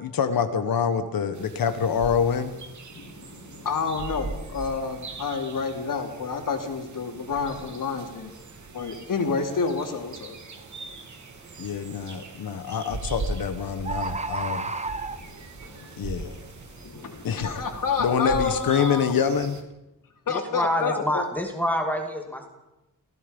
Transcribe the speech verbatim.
You talking about the Ron with the, the capital R O N? I don't know. Uh, I didn't write it out, but I thought you was the Ron from the Lions game. But anyway, still, what's up? What's up? Yeah, nah, nah. I, I talked to that Ron now. Um, yeah. The one that be screaming and yelling. This Ron is my. This Ron right here is my.